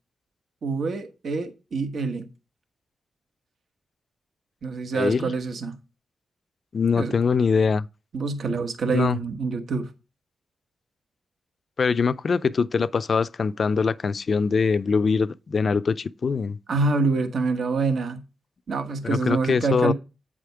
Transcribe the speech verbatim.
V, E y L. No sé si sabes cuál ¿Él? es esa. No Es- tengo ni idea. Búscala, búscala ahí No, en, en YouTube. pero yo me acuerdo que tú te la pasabas cantando la canción de Bluebeard de Naruto Shippuden. Ah, Blueberry también era buena. No, pues que Pero eso es creo que música de eso, cal.